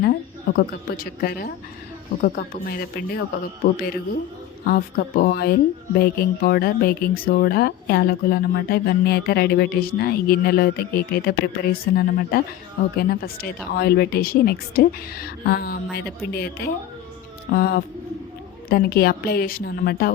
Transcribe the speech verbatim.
ఒక కప్పు చక్కెర, ఒక కప్పు మైదాపిండి, ఒక కప్పు పెరుగు, half cup oil, baking powder, baking soda, యాలకులు అనమాట. ఇవన్నీ అయితే రెడీ పెట్టేసిన. ఈ గిన్నెలో అయితే కేక్ అయితే ప్రిపేర్ చేస్తున్నాను అనమాట. ఓకేనా, ఫస్ట్ అయితే ఆయిల్ పెట్టేసి నెక్స్ట్ మైదాపిండి అయితే దానికి అప్లై చేసినాను అనమాట.